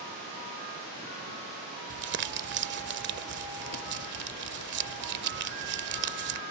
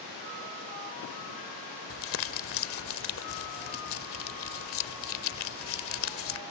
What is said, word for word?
(no speech)